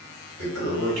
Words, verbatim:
Good.